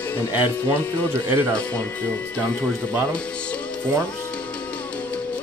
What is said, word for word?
and add form fields or edit our form fields down towards the bottom. Forms.